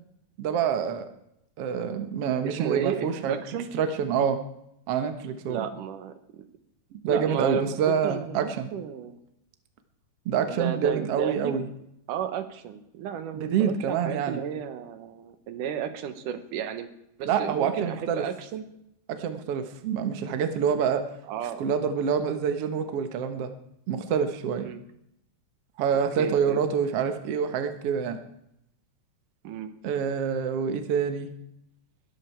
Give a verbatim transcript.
ده بقى آه، ما مش اسمه ما ايه؟ فيهوش حاجه، اكستراكشن؟ اكستراكشن، اه، على نتفليكس هو. لا ما ده لا جامد قوي، ما بس ده كنتش اكشن. بحب. ده ده اكشن ده جامد ده قوي قوي. قديم. اه اكشن. لا انا ما جديد بتفرجش على كمان الحاجات اللي يعني. هي اللي هي اكشن صرف يعني. بس لا هو ممكن اكشن احب مختلف. اكشن. اكشن مختلف، ما- مش الحاجات اللي هو بقى مش اه. كلها ضرب، اللي هو زي جون ويك والكلام ده، مختلف شويه. امم. هتلاقي اوكي اوكي. طيارات ومش عارف ايه وحاجات كده يعني. امم. آه وايه تاني؟